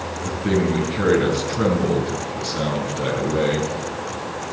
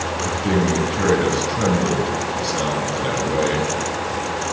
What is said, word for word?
Things that carried us trembled at the sound of that way.